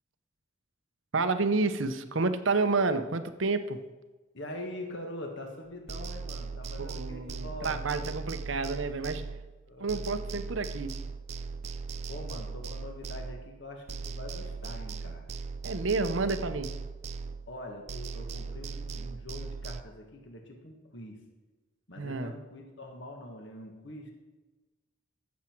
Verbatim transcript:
Fala, Vinícius, como é que tá, meu mano? Quanto tempo? E aí, garoto, tá sumidão, né, mano? Tá Pô, fazendo o que de o bom? trabalho tá complicado, né, velho? Mas eu não posso sempre por aqui. Pô, mano, tô com uma novidade aqui que eu acho que tu vai gostar, hein, cara. É mesmo? Manda aí pra mim. Olha, eu, eu comprei um, um jogo de cartas aqui que ele é tipo um quiz. Mas ele não é um Ah, quiz normal, não. Ele é um quiz.